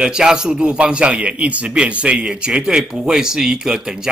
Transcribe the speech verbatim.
的加速度方向也一直变，所以也绝对不会是一个等价